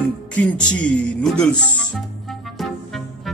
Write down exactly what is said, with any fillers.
kimchi noodles.